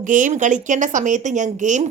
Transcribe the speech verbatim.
game കളിക്കേണ്ട സമയത്ത് ഞാൻ game